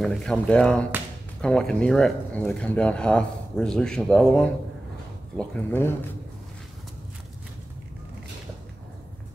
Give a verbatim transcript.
I'm going to come down, kind of like a near-wrap. I'm going to come down half resolution of the other one, lock in there.